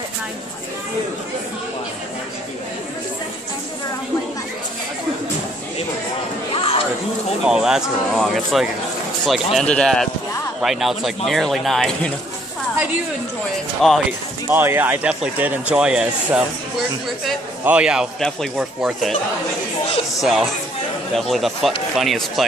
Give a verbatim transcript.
At nine twenty. Oh, that's wrong. It's like it's like ended at right now. It's like nearly nine. You know. How do you enjoy it? Oh, oh yeah, I definitely did enjoy it. So. Worth, worth it? Oh yeah, definitely worth worth it. So, definitely the fu funniest play.